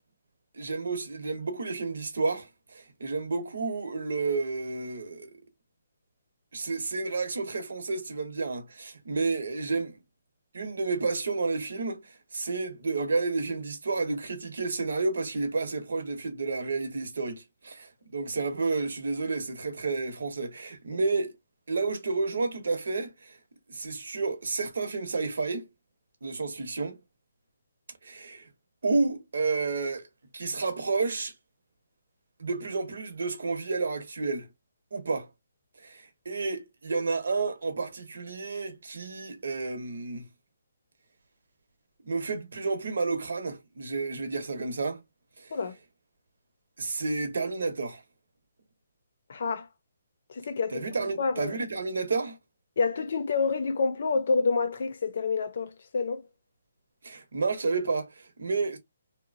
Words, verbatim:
J'aime aussi- j'aime beaucoup les films d'histoire et j'aime beaucoup le... C'est c'est une réaction très française, tu vas me dire, hein. Mais j'aime... Une de mes passions dans les films, c'est de regarder des films d'histoire et de critiquer le scénario parce qu'il n'est pas assez proche des faits de la réalité historique. Donc c'est un peu, je suis désolé, c'est très très français. Mais là où je te rejoins tout à fait, c'est sur certains films sci-fi de science-fiction ou euh, qui se rapprochent de plus en plus de ce qu'on vit à l'heure actuelle, ou pas. Et il y en a un en particulier qui euh, me fait de plus en plus mal au crâne, je, je vais dire ça comme ça, Voilà. c'est Terminator. Ah, tu sais qu'il y a T'as toute vu, une Termi- histoire, T'as euh, vu les Terminator? il y a toute une théorie du complot autour de Matrix et Terminator, tu sais, non? Non, je savais pas. Mais